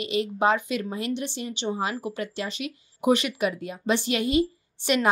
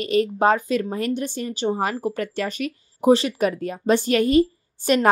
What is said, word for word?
एक बार फिर महेंद्र सिंह चौहान को प्रत्याशी घोषित कर दिया। बस यही से